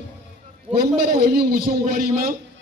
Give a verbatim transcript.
wani mara wani wushin gwari ma